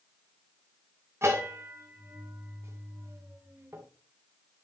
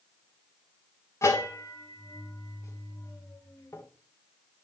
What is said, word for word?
(no speech)